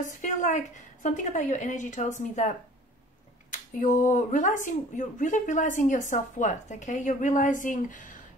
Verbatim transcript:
I just feel like something about your energy tells me that you're realizing, you're really realizing your self-worth, okay? You're realizing